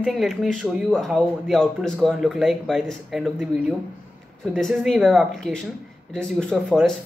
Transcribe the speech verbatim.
thing, let me show you how the output is going to look like by this end of the video. So this is the web application. It is used for forest